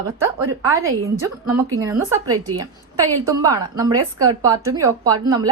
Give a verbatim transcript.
ഭാഗത്ത് ഒരു അര ഇഞ്ചും നമുക്കിങ്ങനെ ഒന്ന് സെപ്പറേറ്റ് ചെയ്യാം. തയ്യൽ തുമ്പാണ് നമ്മുടെ സ്കേർട്ട് പാർട്ടും യോക്ക് പാർട്ടും നമ്മൾ